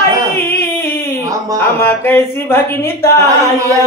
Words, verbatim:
अमा कैसी भगिनी ताई